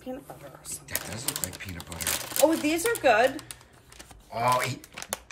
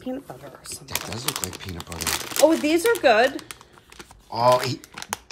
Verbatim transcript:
peanut butter or something. That does look like peanut butter. Oh, these are good. Oh, he,